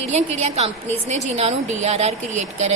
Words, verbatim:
ਕਿਹੜੀਆਂ ਕਿਹੜੀਆਂ ਕੰਪਨੀਆਂ ਨੇ ਜਿਨ੍ਹਾਂ ਨੂੰ ਡੀ ਆਰ ਆਰ ਕ੍ਰੀਏਟ ਕਰਨ